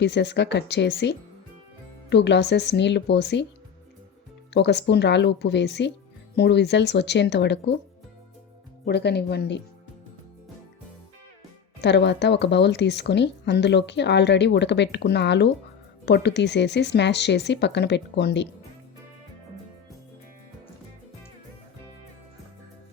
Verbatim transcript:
పీసెస్గా కట్ చేసి two glasses నీళ్లు పోసి ఒక స్పూన్ రాళ్ళు ఉప్పు వేసి మూడు విజిల్స్ వచ్చేంత వరకు ఉడకనివ్వండి. తర్వాత ఒక బౌల్ తీసుకొని అందులోకి ఆల్రెడీ ఉడకబెట్టుకున్న ఆలు పొట్టు తీసేసి స్మాష్ చేసి పక్కన పెట్టుకోండి.